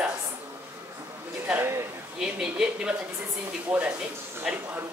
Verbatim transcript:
mu gitaramo yemeye niba tagize izindi gorane ariko hari